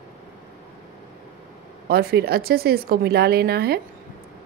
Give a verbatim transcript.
और फिर अच्छे से इसको मिला लेना है।